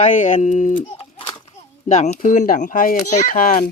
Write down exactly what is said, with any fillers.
ไฟอันดังพื้นดังไฟใส่ทาน